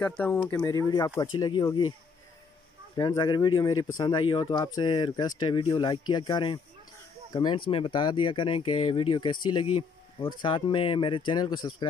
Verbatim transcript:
करता हूँ कि मेरी वीडियो आपको अच्छी लगी होगी। फ्रेंड्स, अगर वीडियो मेरी पसंद आई हो तो आपसे रिक्वेस्ट है वीडियो लाइक किया करें, कमेंट्स में बता दिया करें कि वीडियो कैसी लगी, और साथ में मेरे चैनल को सब्सक्राइब